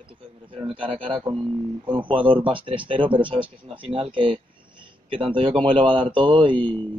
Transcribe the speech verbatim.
Me refiero en el cara a cara con, con un jugador vas tres cero, pero sabes que es una final que, que tanto yo como él lo va a dar todo y